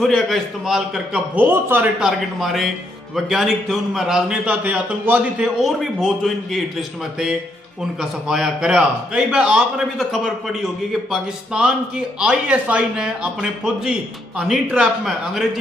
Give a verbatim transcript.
सूर्य का इस्तेमाल करके बहुत सारे टारगेट मारे। वैज्ञानिक थे, उनमें राजनेता थे, आतंकवादी थे और भी बहुत जो इनकी हिट लिस्ट में थे, उनका सफाया करा। कई बार आपने भी तो खबर पड़ी होगी कि पाकिस्तान की आई एस आई ने अपने फौजी हनी ट्रैप में अंग्रेजी